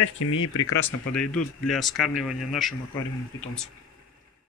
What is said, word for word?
мягкими и прекрасно подойдут для скармливания нашим аквариумным питомцам.